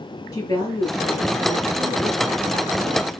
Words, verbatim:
Die Berge